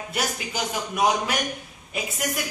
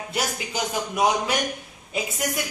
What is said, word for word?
just because of normal excessive